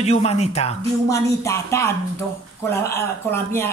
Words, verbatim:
di umanità. Di umanità, tanto, con la, con la mia